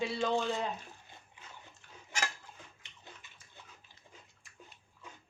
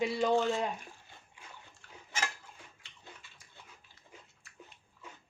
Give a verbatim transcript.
เป็นโลเลยอ่ะ